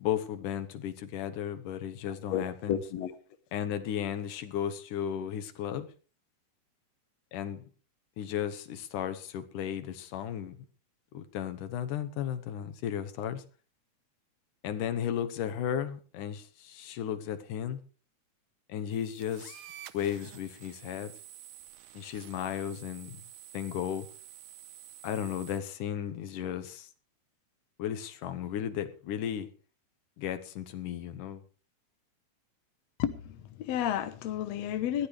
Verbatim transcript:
both were meant to be together, but it just don't happens. And at the end, she goes to his club, and he just starts to play the song, dun, dun, dun, dun, dun, dun, dun, City of Stars. And then he looks at her, and she looks at him, and he just waves with his head, and she smiles, and then go. I don't know. That scene is just really strong. Really, that really gets into me. You know. Yeah, totally. I really